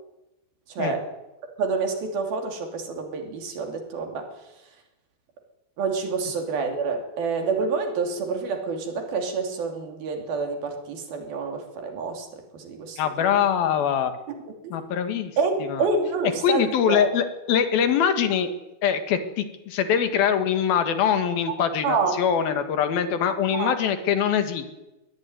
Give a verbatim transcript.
Eh, Cioè, quando mi ha scritto Photoshop è stato bellissimo, ho detto, vabbè, non ci posso credere. E da quel momento questo profilo ha cominciato a crescere e sono diventata tipo artista, mi chiamano per fare mostre e cose di questo ah, tipo. brava, ma E, bravissima. e E quindi tu nonostante... le, le- le- le immagini, eh, che ti, se devi creare un'immagine, non No, un'impaginazione naturalmente, ma no. un'immagine che non esiste,